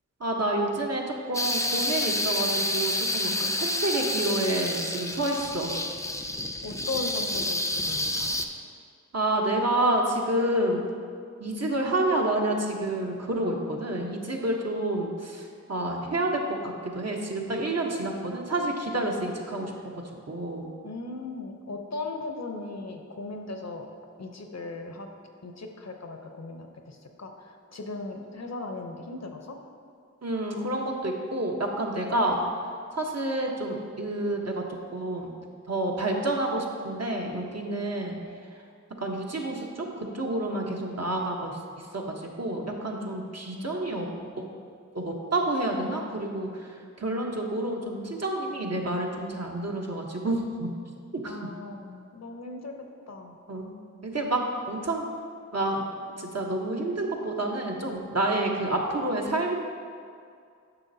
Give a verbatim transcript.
아, 나 요즘에 조금 고민이 있어가지고 조금 약간 선택의 기로에 지금 서 있어. 어떤 선택을 고민이야? 아, 내가 지금 이직을 하냐 마냐 지금 그러고 있거든. 이직을 좀, 아, 해야 될 것 같기도 해. 지금 딱 일 년 지났거든. 사실 기다렸어. 이직하고 싶어가지고. 음, 어떤 부분이 고민돼서 이직을 하, 이직할까 말까 고민하게 됐을까? 지금 회사 다니는 게 힘들어서? 음, 그런 것도 있고, 약간 내가 사실 좀, 으, 내가 조금 더 발전하고 싶은데, 여기는 약간 유지보수 쪽? 그쪽으로만 계속 나아가고 있, 있어가지고, 약간 좀 비전이 없, 없, 없다고 해야 되나? 그리고 결론적으로 좀 팀장님이 내 말을 좀 잘 안 들으셔가지고, 아, 너무 힘들겠다. 어, 이게 막 엄청, 막 진짜 너무 힘든 것보다는 좀 나의 그 앞으로의 삶?